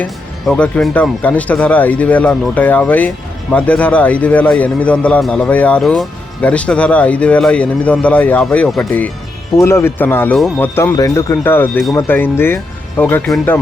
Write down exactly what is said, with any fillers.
ఒక క్వింటం కనిష్ట ధర ఐదు వేల నూట యాభై, మధ్య ధర ఐదు వేల ఎనిమిది వందల నలభై ఆరు, గరిష్ట ధర ఐదు వేల ఎనిమిది వందల యాభై ఒకటి. పూల విత్తనాలు మొత్తం రెండు క్వింటాల దిగుమతి అయింది. ఒక క్వింటం